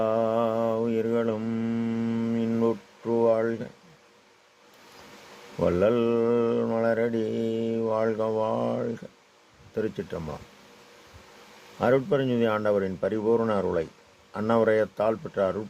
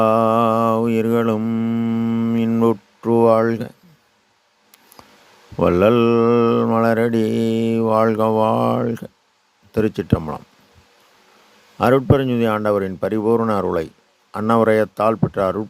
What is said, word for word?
உயிர்களும் இன்புற்று வாழ்க. வள்ளல் மலரடி வாழ்க வாழ்க. திருச்சிற்றம்பலம். அருட்பெருஞ்சுதி ஆண்டவரின் பரிபூர்ண அருளை அன்னவரையத்தால் பெற்ற அருட்பெரு